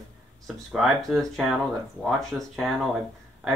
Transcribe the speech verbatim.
subscribed to this channel, that have watched this channel. I've